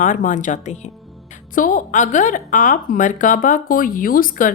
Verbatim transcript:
हार मान जाते हैं। तो अगर आप मरकबा को यूज़ कर